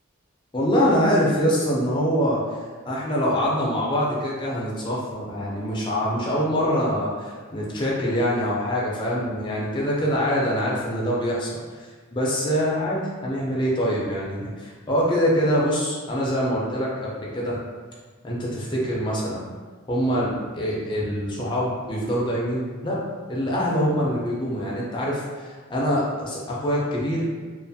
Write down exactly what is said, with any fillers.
والله انا عارف يا اسطى ان هو احنا لو قعدنا مع بعض كده كده هنتصافى، يعني مش ع... مش اول مره نتشاكل يعني او حاجه، فاهم؟ يعني كده كده عادي، انا عارف ان ده بيحصل. بس آه، عادي، هنعمل ايه طيب يعني؟ هو كده كده، بص انا زي ما قلت لك قبل كده، انت تفتكر مثلا هما ال- ال- الصحاب بيفضلوا دايمين؟ لا، الاهل هما اللي بيدوموا. يعني انت عارف، انا أص- اخويا الكبير